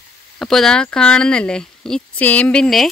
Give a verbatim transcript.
അപ്പോൾ ഇതാ കാണുന്നില്ലേ ഈ ചേമ്പിൻ്റെ